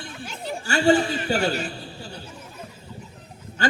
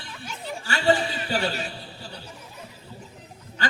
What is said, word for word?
আমি বলি কিপটা বলে